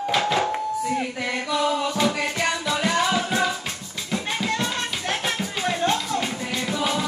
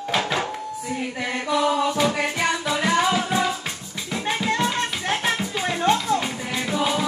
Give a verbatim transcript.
Si te cojo soqueteándole a otro, dime qué vas a hacer, cantuelo loco. Si te cojo